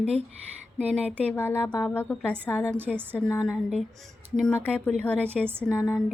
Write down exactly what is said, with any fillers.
అండి నేనైతే ఇవాళ బాబాకు ప్రసాదం చేస్తున్నానండి. నిమ్మకాయ పులిహోర చేస్తున్నానండి.